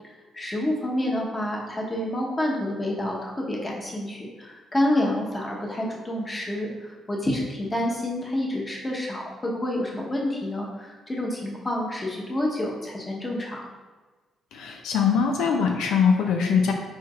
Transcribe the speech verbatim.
食物方面的话，它对猫罐头的味道特别感兴趣，干粮反而不太主动吃。我其实挺担心它一直吃的少，会不会有什么问题呢？这种情况持续多久才算正常？小猫在晚上或者是家